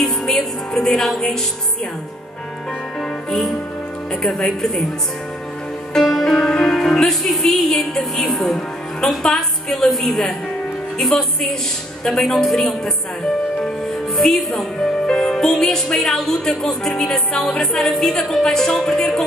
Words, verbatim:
Tive medo de perder alguém especial e acabei perdendo. Mas vivi e ainda vivo. Não passo pela vida e vocês também não deveriam passar. Vivam. Vou mesmo ir à luta com determinação, abraçar a vida com paixão, perder com